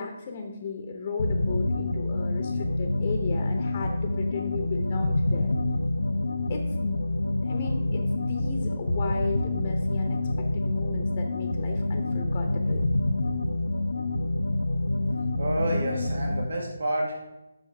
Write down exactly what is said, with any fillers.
accidentally rowed a boat into a restricted area and had to pretend we belonged there. It's, I mean, it's these wild, messy, unexpected moments that make life unforgettable. Oh, yes, and the best part